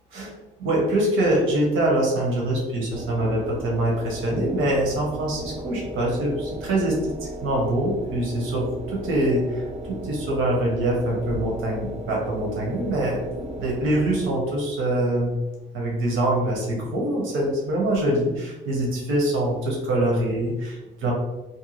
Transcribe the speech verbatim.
Ouais, plus que j'ai été à Los Angeles, puis ça, ça m'avait pas tellement impressionné, mais San Francisco, je sais pas, c'est c'est très esthétiquement beau, puis c'est sur, tout est, tout est sur un relief un peu montagne, ben, pas montagneux, mais les, les rues sont tous euh, avec des angles assez gros, donc c'est c'est vraiment joli. Les édifices sont tous colorés, blancs.